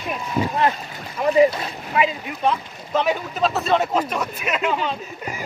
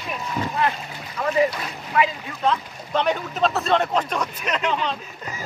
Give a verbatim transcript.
আমাদের বাইরের ভিউটা তো আমি উঠতে পারতেছি, অনেক কষ্ট হচ্ছে আমার।